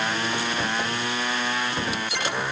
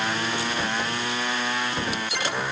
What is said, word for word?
(no speech)